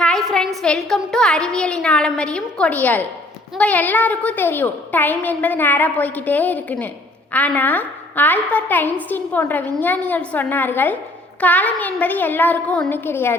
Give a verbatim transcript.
Hi friends, welcome to அறிவியலின் ஆழம் அறியும் கொடியால். உங்கள் எல்லாருக்கும் தெரியும் டைம் என்பது நேராக போய்கிட்டே இருக்குன்னு. ஆனால் ஆல்பர்ட் ஐன்ஸ்டீன் போன்ற விஞ்ஞானிகள் சொன்னார்கள், காலம் என்பது எல்லாருக்கும் ஒன்று கிடையாது,